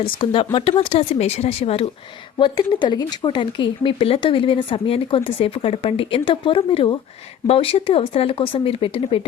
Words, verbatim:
తెలుసుకుందాం. మొట్టమొదటి రాశి మేషరాశి వారు. ఒత్తిడిని తొలగించుకోవడానికి మీ పిల్లతో విలువైన సమయాన్ని కొంతసేపు గడపండి. ఇంత పూర్వం మీరు భవిష్యత్తు అవసరాల కోసం మీరు పెట్టిన పెట్టు